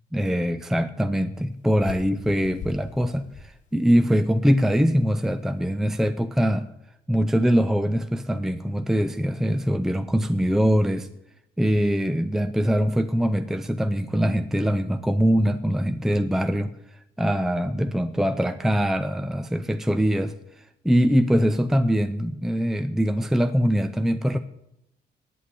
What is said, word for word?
Eh, exactamente, por ahí fue, fue la cosa. Y, y fue complicadísimo, o sea, también en esa época muchos de los jóvenes, pues también, como te decía, se, se volvieron consumidores, eh, ya empezaron fue como a meterse también con la gente de la misma comuna, con la gente del barrio, a de pronto a atracar, a hacer fechorías. Y, y pues eso también, eh, digamos que la comunidad también pues